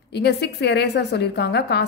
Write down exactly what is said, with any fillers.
இங்க six erasers சொல்லிருக்காங்க.